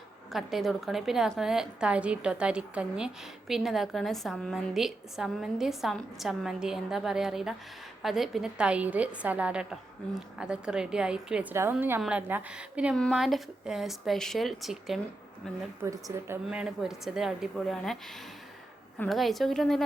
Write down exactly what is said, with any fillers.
Cut ചെയ്ത് കൊടുക്കണം. പിന്നെ ഇതാക്കണ തരി കേട്ടോ, തരിക്കഞ്ഞ്. പിന്നെ ഇതാക്കണ സമ്മന്തി സമ്മന്തി സം ചമ്മന്തി എന്താ പറയുക അറിയില്ല അത്. പിന്നെ തൈര്, സലാഡ് കേട്ടോ. അതൊക്കെ റെഡി ആക്കി വെച്ചിട്ട് അതൊന്നും നമ്മളല്ല. പിന്നെ ഉമ്മാൻ്റെ സ്പെഷ്യൽ ചിക്കൻ പൊരിച്ചത് കേട്ടോ, ഉമ്മയാണ് പൊരിച്ചത്. അടിപൊളിയാണ്. നമ്മൾ കഴിച്ച് നോക്കിയിട്ടൊന്നുമില്ല.